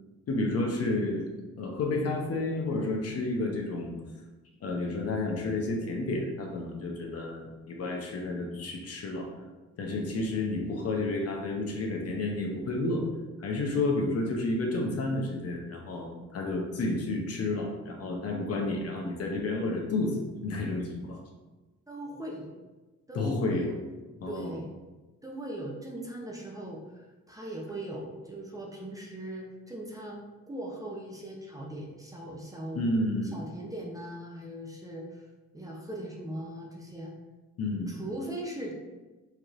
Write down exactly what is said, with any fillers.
就比如说是，呃，喝杯咖啡，或者说吃一个这种呃，比如说他想吃的一些甜点，他可能就觉得你不爱吃，那就去吃了。但是其实你不喝这杯咖啡，不吃这个甜点，你也不会饿。还是说，比如说就是一个正餐的时间，然后他就自己去吃了，然后他也不管你，然后你在这边饿着肚子，是哪种情况？都会都都会有。会有，哦。对，都会有正餐的时候，它也会有，就是说平时正餐过后一些调点，小小小嗯甜点呐、还有是要喝点什么这些，嗯。除非是